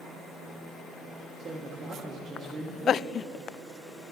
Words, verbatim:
Ten o'clock is just